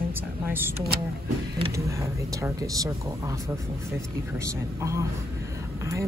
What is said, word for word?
At my store, we do have a Target Circle offer for fifty percent off. I